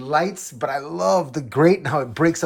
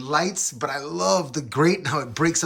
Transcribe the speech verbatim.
lights, but I love the grate and how it breaks